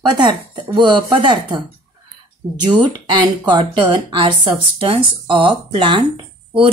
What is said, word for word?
पदार्थ व पदार्थ. Jute and cotton are substance of plant